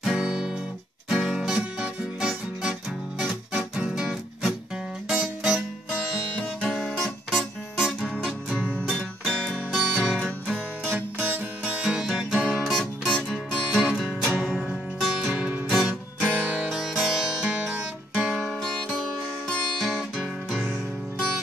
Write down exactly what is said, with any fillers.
(no speech)